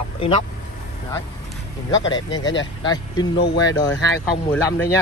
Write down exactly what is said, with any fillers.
inox. Đấy, nhìn rất là đẹp nha cả nhà. Đây, Innowe đời hai không một năm đây nha.